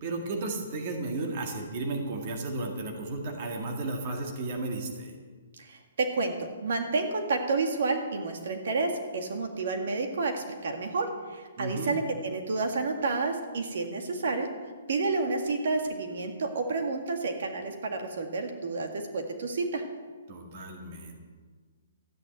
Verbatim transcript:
Pero, ¿qué otras estrategias me ayudan a sentirme en confianza durante la consulta, además de las frases que ya me diste? Te cuento, mantén contacto visual y muestra interés. Eso motiva al médico a explicar mejor. Avísale Ujú. que tiene dudas anotadas y, si es necesario, pídele una cita de seguimiento o pregunta si hay canales para resolver dudas después de tu cita. Totalmente.